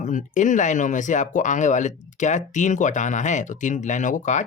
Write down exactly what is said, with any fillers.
इन लाइनों में से आपको आगे वाले क्या तीन को हटाना है, तो तीन लाइनों को काट